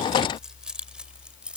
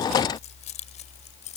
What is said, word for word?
(no speech)